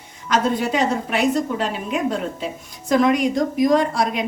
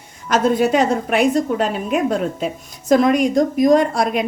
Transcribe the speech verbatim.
ಅದ್ರ ಜೊತೆ ಅದ್ರ ಪ್ರೈಸು ಕೂಡ ನಿಮಗೆ ಬರುತ್ತೆ. ಸೊ ನೋಡಿ, ಇದು ಪ್ಯೂರ್ ಆರ್ಗ್ಯಾನಿಕ್